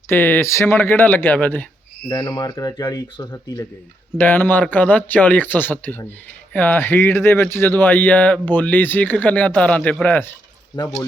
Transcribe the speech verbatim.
ਤੇ ਸਿਮਣ ਕਿਹੜਾ ਲੱਗਿਆ ਵਾ ਇਹਦੇ? ਡੈਨਮਾਰਕ ਦਾ ਚਾਲੀ ਇੱਕ ਸੌ ਸੱਤੀ ਲੱਗਿਆ ਜੀ। ਡੈਨਮਾਰਕਾ ਦਾ ਚਾਲੀ ਇੱਕ ਸੌ ਸੱਤੀ। ਹਾਂਜੀ। ਹੀਟ ਦੇ ਵਿੱਚ ਜਦੋਂ ਆਈ ਹੈ ਬੋਲੀ ਸੀ ਕਿ ਕੱਲੀਆਂ ਤਾਰਾਂ ਤੇ ਭਰਾਇਆ ਸੀ? ਨਾ ਬੋਲੀ